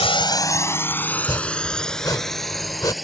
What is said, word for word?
(no speech)